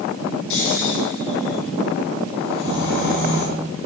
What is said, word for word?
(no speech)